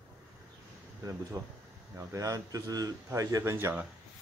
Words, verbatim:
真的不错。然后等一下就是拍一些分享了。